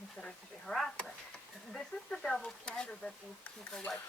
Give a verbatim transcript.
considered to be harassment. This is the double standard that these people like